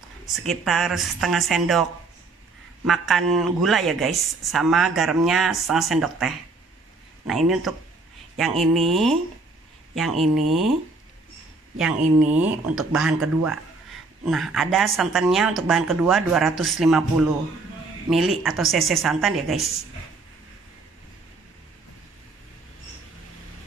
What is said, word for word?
sekitar setengah sendok makan gula ya guys, sama garamnya setengah sendok teh. Nah ini untuk yang ini, yang ini, yang ini untuk bahan kedua. Nah ada santannya untuk bahan kedua dua ratus lima puluh mili atau cc santan ya guys.